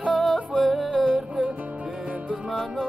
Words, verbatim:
fuerte en tus manos.